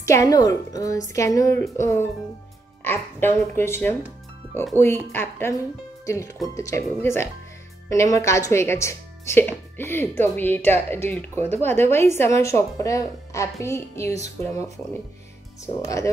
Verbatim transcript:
স্ক্যানর স্ক্যানর app download করেছিলাম, ওই অ্যাপটা আমি ডিলিট করতে চাইবো, বিকজ মানে আমার কাজ হয়ে গেছে সে, তো আমি এটা ডিলিট করে দেবো। আদারওয়াইজ আমার সব কটা অ্যাপই ইউজফুল আমার ফোনে, সো আদার